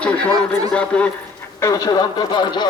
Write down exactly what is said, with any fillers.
সহযোগিতাতে এই চূড়ান্ত পর্যায়ে